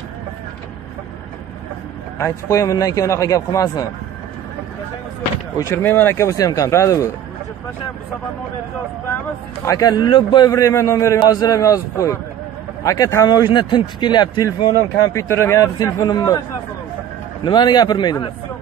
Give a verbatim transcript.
Aytib qo'ying, bundan keyin unaqa gap qilmasin. O'chirmayman aka, bo'lsa ham kontrakt bu. O'chirtmasham, bu safar nomeringizni yozib qo'yamiz. Aka, любой время nomerimni hozir ham yozib qo'ying. Aka, tamoyishni tintib kelyapti. Telefonim, kompyuterim, yana telefonim bor. Nimani gapirmaydi bu?